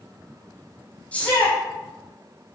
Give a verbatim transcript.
Shit!